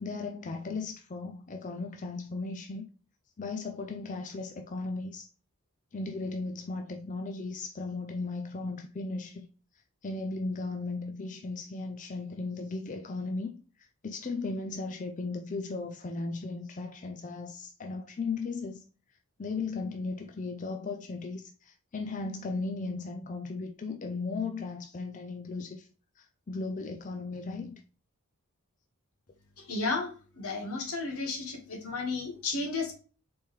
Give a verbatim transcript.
They are a catalyst for economic transformation by supporting cashless economies, integrating with smart technologies, promoting micro entrepreneurship, enabling government efficiency, and strengthening the gig economy. Digital payments are shaping the future of financial interactions. As adoption increases, they will continue to create opportunities, enhance convenience, and contribute to a more transparent and inclusive global economy, right? Yeah, the emotional relationship with money changes